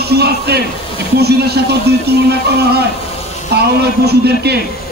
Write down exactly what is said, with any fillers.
পশু আছে, পশুদের সাথে যদি তুলনা করা হয় তাহলে পশুদেরকে